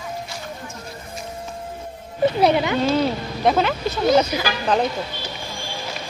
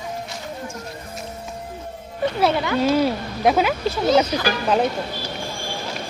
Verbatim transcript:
দেখো না কি সুন্দর লাগছে, ভালোই তো।